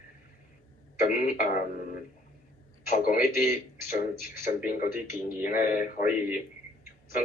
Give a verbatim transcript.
咁誒透過呢啲上身邊嗰啲建議咧，可以